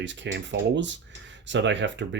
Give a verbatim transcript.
these cam followers. So they have to be